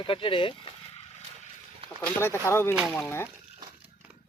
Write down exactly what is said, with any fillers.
కట్టడి అక్కడంతా అయితే ఖరాబ్ అయింది మమ్మల్ని